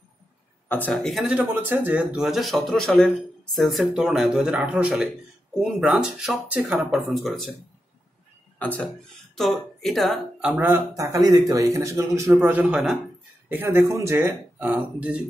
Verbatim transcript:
আচ্ছা, এখানে যেটা বলেছে যে দুই হাজার সতেরো সালের সেলসের তুলনায় দুই হাজার আঠারো সালে কোন ব্রাঞ্চ সবচেয়ে খারাপ পারফরমেন্স করেছে। আচ্ছা, তো এটা আমরা তাকালেই দেখতে পাই, এখানে ক্যালকুলেশনের প্রয়োজন হয় না। এখানে দেখুন যে